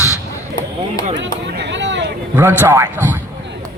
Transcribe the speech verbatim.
Run side.